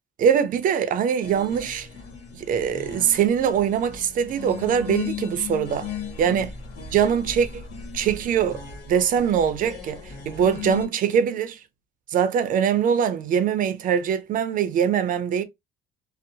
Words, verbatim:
Evet, bir de hani yanlış e, seninle oynamak istediği de o kadar belli ki bu soruda. Yani canım çek çekiyor desem ne olacak ki? E, bu arada canım çekebilir. Zaten önemli olan yememeyi tercih etmem ve yememem değil.